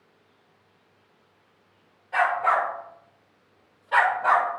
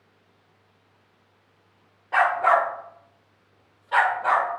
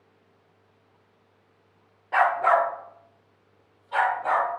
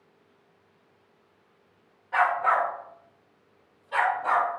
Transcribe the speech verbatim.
(no speech)